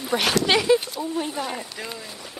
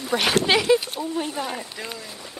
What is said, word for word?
Brandon? Oh my god. What are you doing?